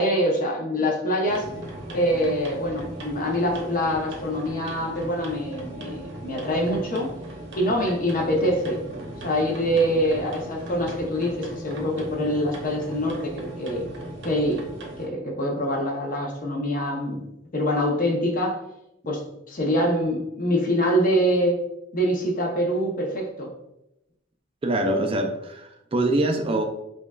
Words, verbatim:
O sea, las playas, eh, bueno, a mí la, la gastronomía peruana me, me, me atrae mucho y, no, me, y me apetece. O sea, ir de, a esas zonas que tú dices, que seguro que por el, las playas del norte, que, que, que, que, que puedo probar la, la gastronomía peruana auténtica, pues sería mi final de, de visita a Perú perfecto. Claro, o sea, podrías o